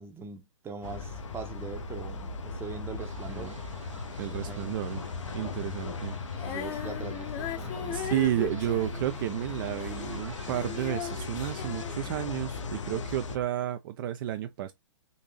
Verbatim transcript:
Es un tema más fácil de ver, pero estoy viendo El Resplandor. El Resplandor, interesante. ¿Vos ya te la viste? Sí, yo, yo creo que me la vi un par de veces, una hace muchos años y creo que otra, otra vez el año pas-